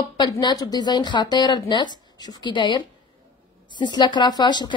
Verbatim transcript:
البنات والديزاين خطيره البنات. شوف كي داير سلسله كرافاش